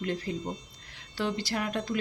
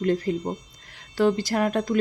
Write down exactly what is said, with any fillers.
তুলে ফেলবো। তো বিছানাটা তুলে